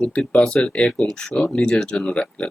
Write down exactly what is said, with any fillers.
প্রতি পাঁচের এক অংশ নিজের জন্য রাখলেন।